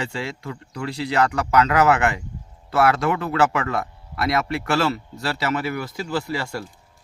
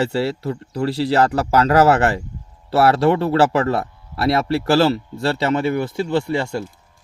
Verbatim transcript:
थो थोडीशी जी आतला पांढरा भाग आहे तो अर्धवट उघडा पडला आणि आपली कलम जर त्यामध्ये व्यवस्थित बसली असेल